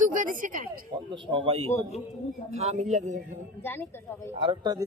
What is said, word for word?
তুই দিছে কাট কত সবাই হ্যাঁ মিল যাবে জানি তো সবাই আরেকটা